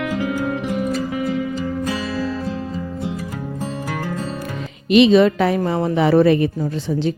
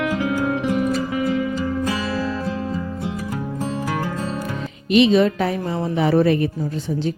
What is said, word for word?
ಈಗ ಟೈಮ್ ಒಂದು ಆರೂವರೆ ಆಗೈತೆ ನೋಡ್ರಿ ಸಂಜೆ